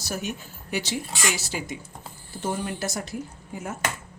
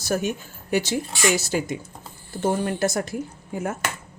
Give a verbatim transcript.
सही याची पेस्ट येते. तर दोन मिनटासाठी याला